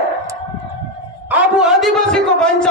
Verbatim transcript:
आप आदिवासी को बचा